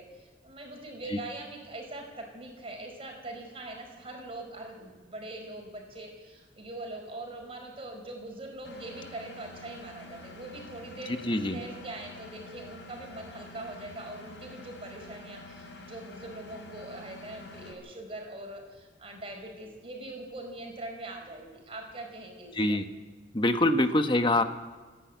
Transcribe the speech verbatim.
मैं बोलती हूँ जी। व्यायाम एक ऐसा तकनीक है, ऐसा तरीका है ना, हर लोग, हर बड़े लोग, बच्चे, युवा लोग और मानो तो जो बुजुर्ग लोग ये भी करें तो अच्छा ही माना जाता है। वो भी थोड़ी देर जी, जी, जी। टहल के आएँ तो देखिए उनका भी मन हल्का हो जाएगा और उनकी भी जो परेशानियाँ, जो बुजुर्ग लोगों को है ना बी शुगर और अ, डायबिटीज़ ये भी उनको नियंत्रण में आ जाएगी। आप क्या कहेंगे इस पर? जी, बिल्कुल, बिल्कुल सही कहा।